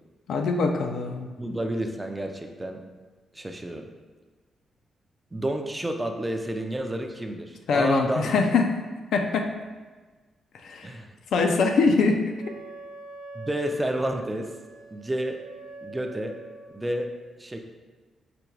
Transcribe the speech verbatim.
Hadi bakalım. Bulabilirsen gerçekten şaşırırım. Don Quixote adlı eserin yazarı kimdir? Cervantes. Say say. B. Cervantes, C. Goethe, D. Shakespeare.